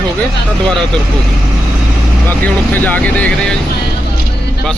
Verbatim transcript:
ਹੋ ਗਏ ਤਾਂ ਦੁਬਾਰਾ ਤੁਰ ਪਊਗੀ। ਬਾਕੀ ਹੁਣ ਉੱਥੇ ਜਾ ਕੇ ਦੇਖਦੇ ਆ ਜੀ। ਬਸ